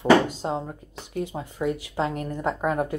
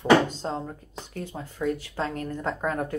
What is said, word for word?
So I'm looking, excuse my fridge banging in the background. I've